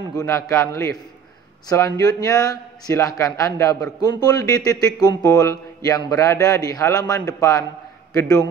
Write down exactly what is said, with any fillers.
gunakan lift. Selanjutnya, silahkan Anda berkumpul di titik kumpul yang berada di halaman depan gedung